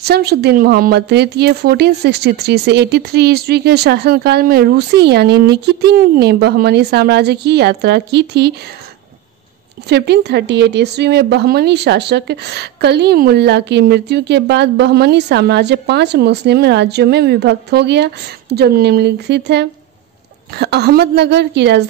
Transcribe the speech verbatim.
शमसुद्दीन मोहम्मद तृतीय चौदह सौ तिरसठ से तिरासी ईस्वी के शासनकाल में रूसी यानी निकितिन ने बहमनी साम्राज्य की यात्रा की थी। पंद्रह सौ अड़तीस ईस्वी में बहमनी शासक कलीमुल्लाह की मृत्यु के बाद बहमनी साम्राज्य पांच मुस्लिम राज्यों में विभक्त हो गया, जो निम्नलिखित है। अहमदनगर की राजधानी